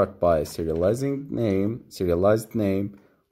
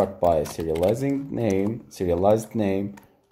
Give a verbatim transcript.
by serializing name, serialized name